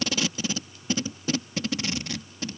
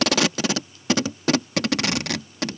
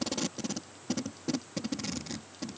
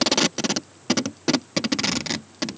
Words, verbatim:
(no speech)